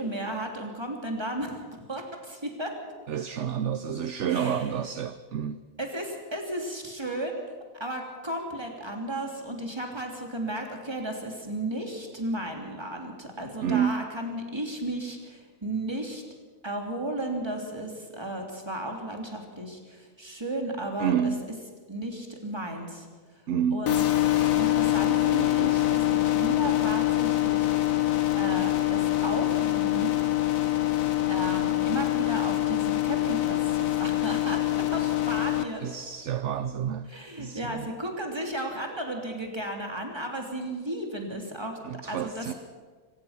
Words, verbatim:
mehr hat und kommt dann dann produziert. Das ist schon anders, es ist schön, aber anders, ja. Mhm. Es ist, es ist schön, aber komplett anders und ich habe halt so gemerkt, okay, das ist nicht mein Land. Also mhm. da kann ich mich nicht erholen. Das ist äh, zwar auch landschaftlich schön, aber mhm. es ist nicht meins. Mhm. Und deshalb Wahnsinn, ne? Ja, sie gucken sich auch andere Dinge gerne an, aber sie lieben es auch. Also das,